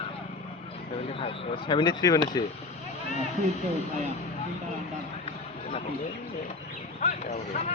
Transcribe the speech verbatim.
seventy-five seventy-three बनेছে